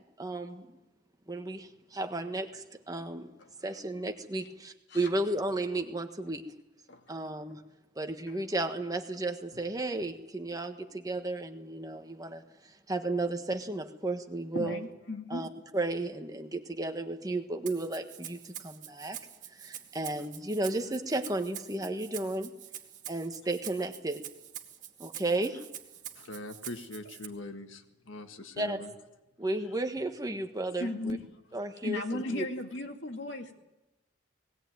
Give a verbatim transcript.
um, when we have our next um, session next week, we really only meet once a week. Um, but if you reach out and message us and say, hey, can y'all get together and, you know, you want to have another session, of course we will um, pray and, and get together with you, but we would like for you to come back and, you know, just to check on you, see how you're doing, and stay connected. Okay? I appreciate you, ladies. Yes. We, we're here for you, brother. We are here and I want to hear your beautiful voice.